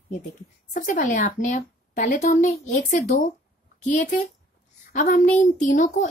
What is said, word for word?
ये देखिए, सबसे पहले आपने अब पहले तो हमने एक से दो किए थे, अब हमने इन तीनों को